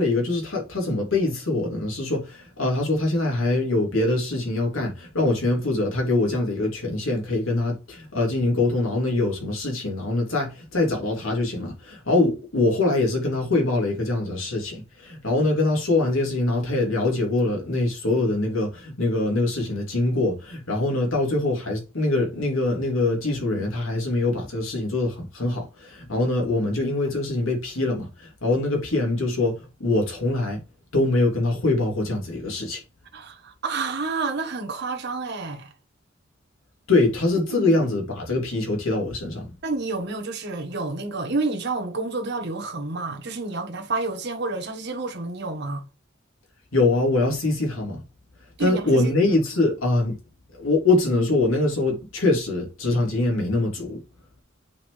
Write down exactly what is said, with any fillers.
一个就是他他怎么背刺我的呢？是说，呃，他说他现在还有别的事情要干，让我全权负责。他给我这样的一个权限，可以跟他呃进行沟通，然后呢有什么事情，然后呢再再找到他就行了。然后我后来也是跟他汇报了一个这样子的事情，然后呢跟他说完这些事情，然后他也了解过了那所有的那个那个那个事情的经过，然后呢到最后还那个那个那个技术人员他还是没有把这个事情做得很很好。然后呢，我们就因为这个事情被批了嘛，然后那个 P M 就说，我从来都没有跟他汇报过这样子一个事情啊，那很夸张哎。对，他是这个样子把这个皮球踢到我身上。那你有没有就是有那个，因为你知道我们工作都要留痕嘛，就是你要给他发邮件或者消息记录什么，你有吗？有啊，我要 C C 他嘛。但我那一次啊、呃，我我只能说我那个时候确实职场经验没那么足。